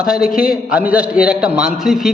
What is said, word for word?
মাথায় রেখে আমি জাস্ট এর একটা মান্থলি ফি